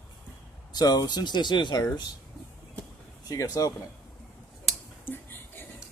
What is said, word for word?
So since this is hers, she gets to open it.